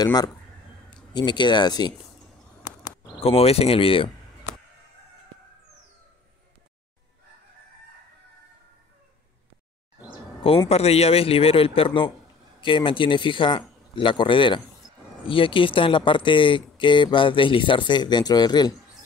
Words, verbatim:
el marco y me queda así, como ves en el video. Con un par de llaves libero el perno que mantiene fija la corredera, y aquí está en la parte que va a deslizarse dentro del riel.